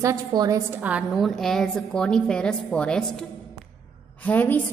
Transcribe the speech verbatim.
Such forests are known as coniferous forest. Heavy